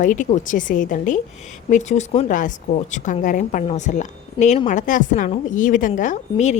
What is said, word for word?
బయటికి వచ్చేసేదండి. మీరు చూసుకొని రాసుకోవచ్చు, కంగారేం పడనవసరంలా. నేను మడతేస్తున్నాను ఈ విధంగా. మీరు